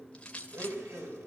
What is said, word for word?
Thank you.